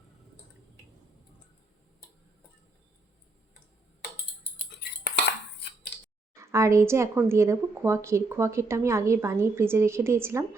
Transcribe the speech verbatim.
আর এই যে এখন দিয়ে দেবো খোয়া ক্ষীর। খোয়া ক্ষীরটা আমি আগেই বানিয়ে ফ্রিজে রেখে দিয়েছিলাম,